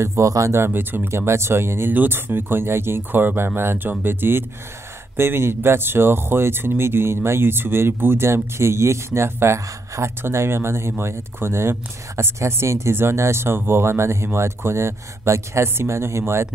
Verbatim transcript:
واقعا دارم بهتون میگم بچه‌ها، یعنی لطف میکنید اگه این کار رو بر من انجام بدید. ببینید بچه‌ها، خودتون میدونید من یوتیوبری بودم که یک نفر حتی نمیاد منو حمایت کنه، از کسی انتظار نداشتم واقعا منو حمایت کنه و کسی منو حمایت